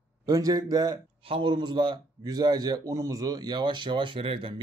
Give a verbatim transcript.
Öncelikle hamurumuzla güzelce unumuzu yavaş yavaş vererekten